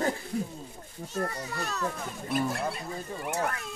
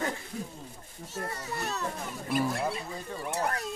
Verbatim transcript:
就是我们这个，啊，不会就我。